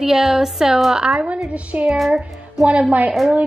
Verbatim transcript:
video. So I wanted to share one of my early